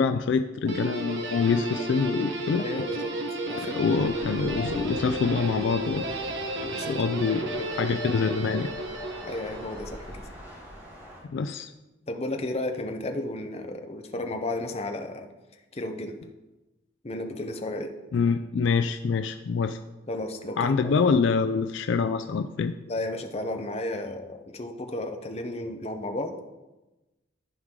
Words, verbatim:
مع شوية رجالة كويس في السن وكده، وكانوا وسافروا بقى مع بعض وقضوا حاجة كده زي زمان يعني. ايوه ايوه هو ده صح كده. بس طب بقول لك ايه رأيك لما نتقابل ون... ونتفرج مع بعض مثلا على كيرة والجن، بما انك بتقول لي اتفرج عليه. م- ماشي ماشي موافق. خلاص لو كده. عندك بقى ولا ولا في الشارع مثلا ولا فين؟ لا يا باشا تعالى اقعد معايا، نشوف بكره كلمني ونقعد مع بعض.